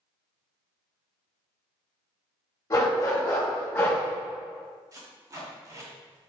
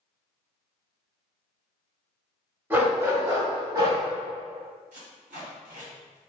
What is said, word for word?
(no speech)